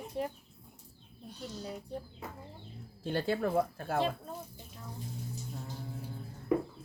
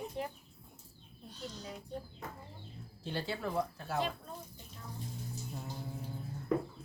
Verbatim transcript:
เจ็บกินเลยเจ็บกินแล้วเจ็บเลยบ่จะเก่าเจ็บโลดจะเก่า